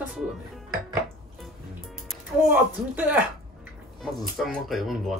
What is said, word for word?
そうだね。おお、冷てえ。まず下の中で温度を